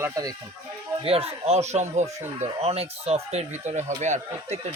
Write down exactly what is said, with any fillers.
কালারটা দেখুন ভিউয়ার্স, অসম্ভব সুন্দর, অনেক সফটের ভিতরে হবে আর প্রত্যেকটা